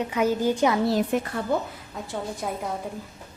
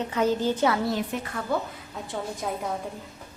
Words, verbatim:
খাইয়ে দিয়েছি, আমি এসে খাবো। আর চলো চাই তাড়াতাড়ি।